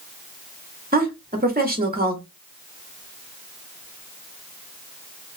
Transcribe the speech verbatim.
Ah, a professional call.